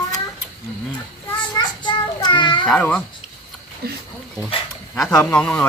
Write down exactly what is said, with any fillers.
Ừ. Xả luôn á. Hả, thơm ngon không rồi.